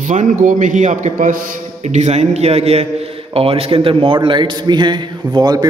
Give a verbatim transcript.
one go में ही आपके पास design किया गया है और इसके अंदर मॉड लाइट्स भी हैं, वॉल पे